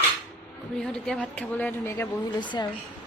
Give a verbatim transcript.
খুৰীহঁত এতিয়া ভাত খাবলৈ ধুনীয়াকৈ বহি লৈছে আৰু